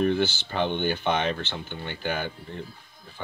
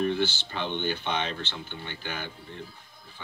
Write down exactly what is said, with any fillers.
This is probably a five or something like that.